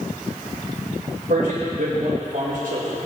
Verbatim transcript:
Purging biblical farmers' children.